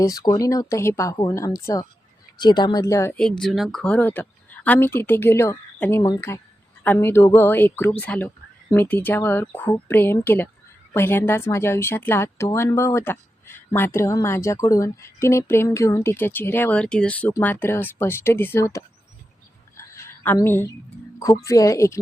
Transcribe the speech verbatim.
कोणी नव्हतं हे पाहून आमचं शेतामधलं एक जुनं घर होतं. आम्ही तिथे गेलो आणि मग काय आम्ही दोघं एकरूप झालो. मी तिच्यावर खूप प्रेम केलं. पहिल्यांदाच माझ्या आयुष्यातला तो अनुभव होता. मात्र माझ्याकडून तिने प्रेम घेऊन तिच्या चेहऱ्यावर तिचं सुख मात्र स्पष्ट दिसत होतं. आम्ही खूप वेळ एक